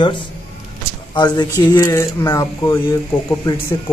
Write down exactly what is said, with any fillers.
आज देखिए ये मैं आपको ये कोकोपीट से